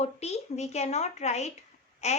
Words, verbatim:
forty, we cannot write